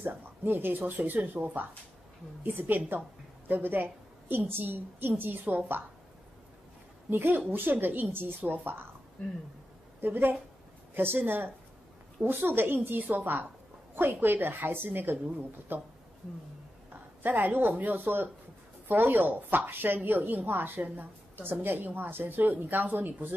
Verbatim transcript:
什么？你也可以说随顺说法，一直变动，对不对？应机应机说法，你可以无限个应机说法，嗯，对不对？可是呢，无数个应机说法会归的还是那个如如不动，嗯啊。再来，如果我们就说佛有法身，也有应化身呢、啊。什么叫应化身？所以你刚刚说你不是